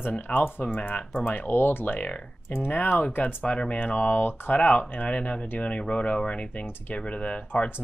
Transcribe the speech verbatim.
as an alpha matte for my old layer. And now we've got Spider-Man all cut out, and I didn't have to do any roto or anything to get rid of the parts